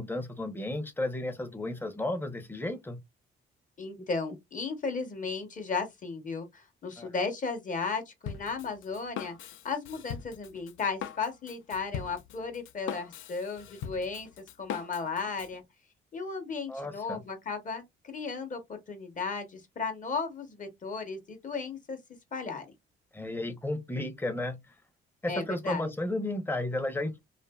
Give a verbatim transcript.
mudanças no ambiente trazerem essas doenças novas desse jeito? Então, infelizmente, já sim, viu? No Ah, Sudeste Asiático e na Amazônia, as mudanças ambientais facilitaram a proliferação de doenças como a malária, e o ambiente nossa, novo acaba criando oportunidades para novos vetores e doenças se espalharem. é, e aí complica, né? Essas É verdade. transformações ambientais, elas já